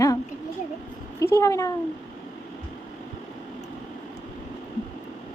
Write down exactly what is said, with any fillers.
না পিছিয়ে হবে না।